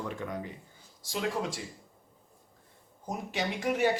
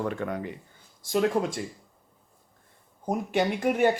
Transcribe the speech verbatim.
Cover करांगे। सो देखो बच्चे, हुण कैमिकल रिएक्शन